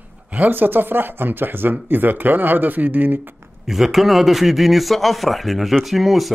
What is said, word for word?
هل ستفرح أم تحزن إذا كان هذا في دينك؟ إذا كان هذا في ديني سأفرح لنجاة موسى.